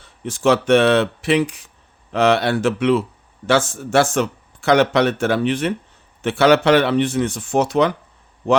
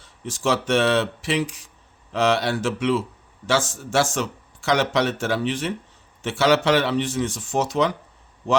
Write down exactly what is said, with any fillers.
It's got the pink uh, and the blue. That's that's the color palette that I'm using. The color palette I'm using is the fourth one.